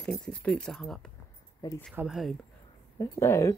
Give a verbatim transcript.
thinks its boots are hung up, ready to come home. I don't know.